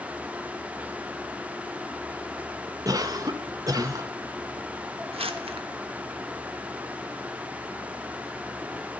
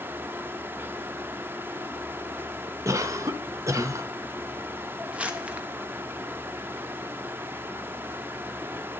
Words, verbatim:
(no speech)